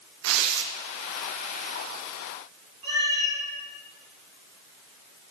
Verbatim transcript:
(no speech)